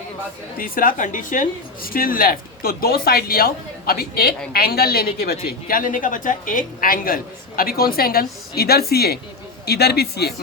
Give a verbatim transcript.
तीसरा condition still left, तो दो साइड ले आओ। अभी एक एंगल लेने के बचे, क्या लेने का बचा? एक एंगल। अभी कौन सा एंगल? इधर सी है, इधर भी सी है।